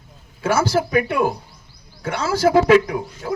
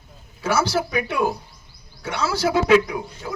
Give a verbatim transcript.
గ్రామ సభ పెట్టు, గ్రామ సభ పెట్టు.